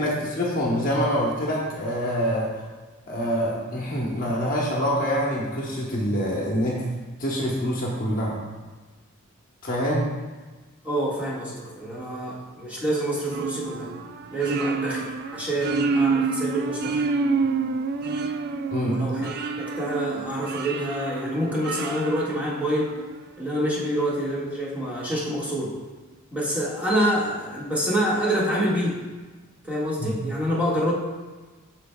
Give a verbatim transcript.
انك تصرفهم زي ما انا قلت لك. آه آه ما لهاش علاقة يعني بقصة ال- ان انت تصرف فلوسك كلها، فاهم؟ اه فاهم قصدك، انا مش لازم اصرف فلوسي كلها، لازم ادخر عشان اعمل حسابي للمستقبل. ولو امم احتجتها اعرف اجيبها، يعني ممكن مثلا انا دلوقتي معايا موبايل اللي انا ماشي بيه دلوقتي زي ما انت شايف ما- شاشته مكسوره، بس انا بس انا قادر اتعامل بيه، فاهم قصدي؟ يعني انا بقدر